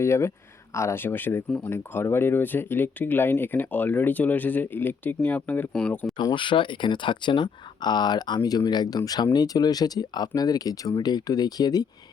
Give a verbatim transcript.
হয়ে যাবে। আর আশেপাশে দেখুন অনেক ঘরবাড়ি রয়েছে। ইলেকট্রিক লাইন এখানে অলরেডি চলে এসেছে। ইলেকট্রিক নিয়ে আপনাদের কোনো রকম সমস্যা এখানে থাকছে না। আর আমি জমির একদম সামনেই চলে এসেছি, আপনাদেরকে জমিটা একটু দেখিয়ে দিই।